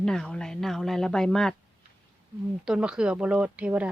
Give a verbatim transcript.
หนาวหลายหนาวหลายระบายมาดต้นมะเขือบ่โลดเทวดา